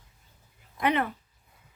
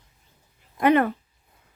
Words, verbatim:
Ano?